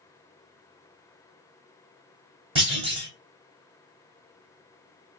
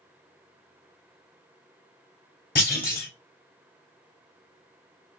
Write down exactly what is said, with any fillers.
(no speech)